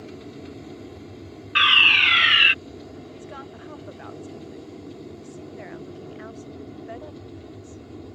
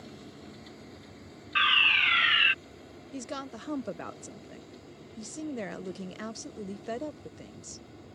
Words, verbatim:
He's got the hump about something. You seem there looking absolutely fed up with things.